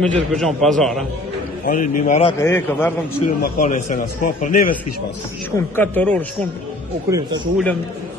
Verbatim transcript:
Mëngjes kërgjon pazara. Ani një marak e e ka verdhëm të syrën më kale e senas, po për neve s'kish pas. Shkun katër orë, shkun u kryrë, të ullëm